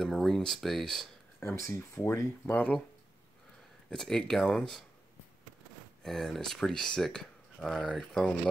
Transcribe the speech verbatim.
The Marine Space M C forty model. It's eight gallons and it's pretty sick. I fell in love